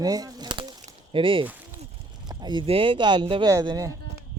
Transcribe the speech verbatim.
എടീ ഇതേ കാലിൻ്റെ വേദന